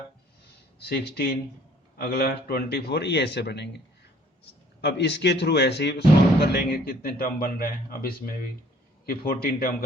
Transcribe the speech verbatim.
Sixteen, अगला twenty four, ये ऐसे बनेंगे। अब इसके थ्रू ऐसे ही सॉल्व कर लेंगे कितने टर्म बन रहे हैं। अब इसमें भी कि फोर्टीन टर्म